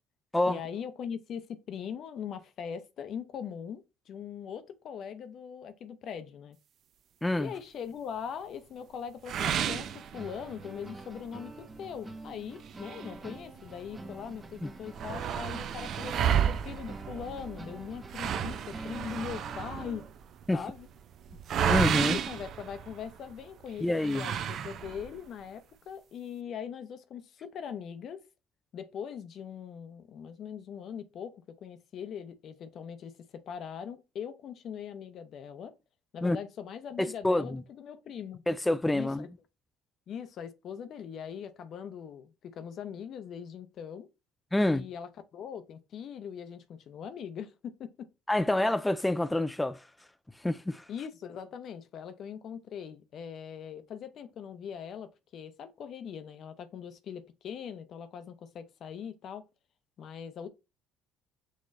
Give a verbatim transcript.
E Ó, aí eu conheci esse primo numa festa em comum de um outro colega do, aqui do prédio, né? E hum, aí chego lá, esse meu colega falou assim, ah, eu conheço fulano, tem o mesmo sobrenome que o teu. Aí, né, não conheço. Daí foi lá, me apresentou e tal. Aí o cara falou assim, sou filho do fulano, eu não acredito, é filho do meu pai, sabe? E aí, uhum. conversa vai, conversa vem, E conheci aí? a esposa dele na época, e aí nós duas ficamos super amigas. Depois de um, mais ou menos um ano e pouco que eu conheci ele, ele- eventualmente eles se separaram, eu continuei amiga dela. Na Hum, verdade, sou mais amiga dela do esposo, que do meu primo. é do seu Isso, primo. isso, a esposa dele. E aí, acabando, ficamos amigas desde então. Hum. E ela casou, tem filho, e a gente continua amiga. Ah, então ela foi que você encontrou no shopping. Isso, exatamente, foi ela que eu encontrei. É, fazia tempo que eu não via ela, porque sabe correria, né? Ela tá com duas filhas pequenas, então ela quase não consegue sair e tal. Mas a